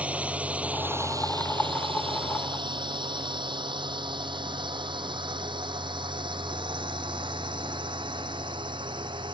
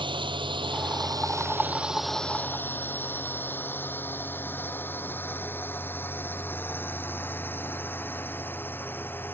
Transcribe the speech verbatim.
(no speech)